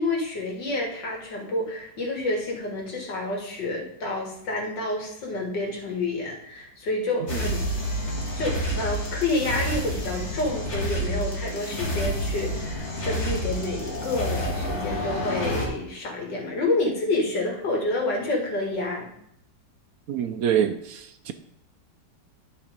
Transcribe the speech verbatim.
因为学业它全部一个学期可能至少要学到三到四门编程语言，所以就很就呃课业压力会比较重，所以也没有太多时间去分配给每一个时间都会少一点嘛。如果你自己学的话，我觉得完全可以啊。嗯，对，